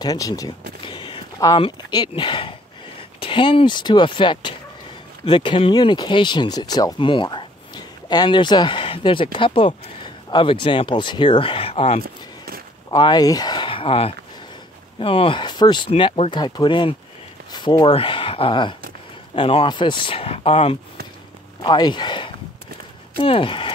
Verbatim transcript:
attention to. Um, it tends to affect the communications itself more. And there's a there's a couple of examples here. Um, I, uh, you know, first network I put in for uh, an office, um, I, eh,